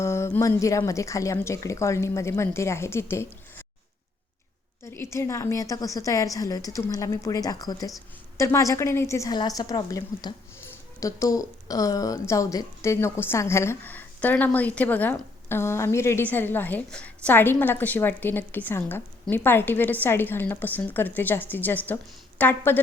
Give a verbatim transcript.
मंदिरामध्ये, खाली आमच्या इकडे कॉलनीमध्ये मंदिर आहे तिथे. तर इथे ना आम्ही आता कसं तयार झालो आहे ते तुम्हाला मी पुढे दाखवतेच. तर माझ्याकडे नाही, ते झाला असा प्रॉब्लेम होता, तर तो जाऊ देत, ते नको सांगायला. तर ना मग इथे बघा आम्ही रेडी झालेलो आहे. साडी मला कशी वाटते नक्की सांगा. मी पार्टीवेअरच साडी घालणं पसंत करते जास्तीत जास्त. काठपदर